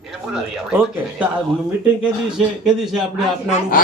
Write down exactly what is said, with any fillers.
okay meeting કે દિવસે કે દિવસે આપણે આપણા